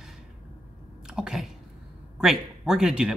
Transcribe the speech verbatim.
Okay, great. We're going to do that.